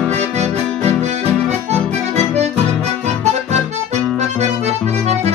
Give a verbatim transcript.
(no speech)